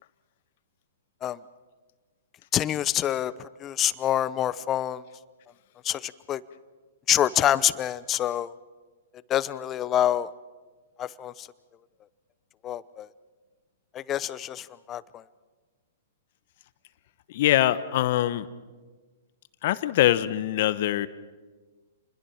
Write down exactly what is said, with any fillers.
um, continues to produce more and more phones on, on such a quick, short time span. So it doesn't really allow iPhones to be able to manage well. But I guess it's just from my point. Yeah, um, I think there's another